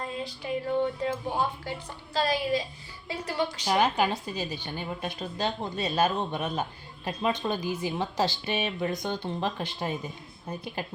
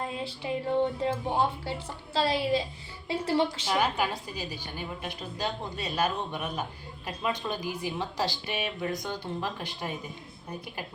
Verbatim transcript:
Hair style ಒಂಥರ ಬಾಫ್ cut ಸಕ್ಕತ್ತಾಗಿದೆ. ನಂಗೆ ತುಂಬ ಖುಷಿ ಚೆನ್ನಾಗಿ ಕಾಣಿಸ್ತಿದೆ ದೀಕ್ಷಾನೆ. ಬಟ್ ಅಷ್ಟು ಉದ್ದ ಕೂದಲು ಎಲ್ಲರಿಗೂ ಬರೋಲ್ಲ, ಕಟ್ ಮಾಡಿಸ್ಕೊಳ್ಳೋದು ಈಸಿ, ಮತ್ತು ಅಷ್ಟೇ ಬೆಳೆಸೋದು ತುಂಬ ಕಷ್ಟ ಇದೆ, ಅದಕ್ಕೆ ಕಟ್